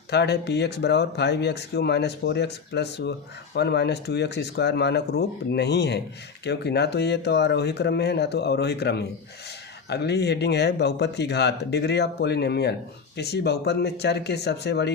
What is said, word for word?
Third है P x बराबर five x Q minus four x plus one minus two x square मानक रूप नहीं है, क्योंकि ना तो ये तो आरोही क्रम में है ना तो अवरोही क्रम में है। अगली हेडिंग है बहुपद की घात, डिग्री ऑफ पॉलिनोमियल। किसी बहुपद में चर के सबसे बड़ी